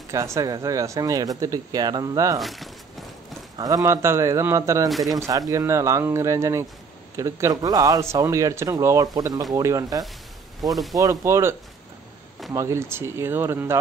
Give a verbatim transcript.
கச கச கசன்னு எடுத்துட்டு கிடந்தா அதை மாற்றாத எதை மாற்றுறதுன்னு தெரியும். ஷார்ட் கன்னு லாங் ரேஞ்சாக நீ கெடுக்கிறக்குள்ளே ஆள் சவுண்டு கேடிச்சிடும். க்ளோவால் போட்டு இந்த பக்கம் ஓடி வந்துட்டேன். போடு போடு போடு. மகிழ்ச்சி ஏதோ ஒரு இந்த